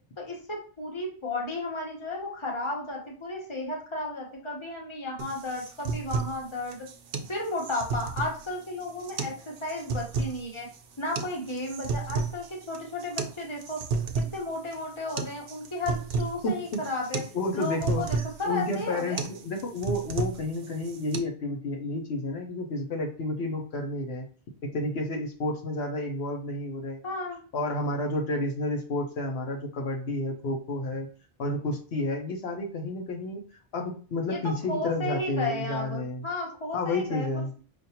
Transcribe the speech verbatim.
तो इससे पूरी बॉडी हमारी जो है वो खराब हो जाती है, पूरी सेहत खराब हो जाती है। कभी हमें यहाँ दर्द, कभी वहाँ दर्द, फिर मोटापा। आजकल के लोगों में एक्सरसाइज बची नहीं है, ना कोई गेम बचा। आजकल के छोटे छोटे बच्चे देखो कितने मोटे मोटे हो रहे हैं, उनकी हेल्थ शुरू से ही खराब है। वो तो लोगों देखो, को देखो सब उनके ऐसे ही हो रहे पेरेंट्स हैं। देखो, वो वो कहीं ना कहीं यही एक्टिविटी है, यही चीज है ना, कि जो फिजिकल एक्टिविटी लोग कर नहीं रहे हैं, एक तरीके से स्पोर्ट्स में ज्यादा इन्वॉल्व नहीं हो रहे हैं। हाँ। और हमारा जो ट्रेडिशनल स्पोर्ट्स है, हमारा जो कबड्डी है, खो खो है और जो कुश्ती है, ये सारे कहीं ना कहीं अब मतलब ये तो पीछे की खो तरफ से ही जाते गए हैं, जा अब। रहे हैं। हाँ, खो हाँ, से वही ही चीज गए है। कुछ।